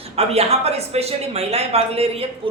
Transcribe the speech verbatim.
अब यहाँ पर स्पेशली महिलाएं भाग ले रही है।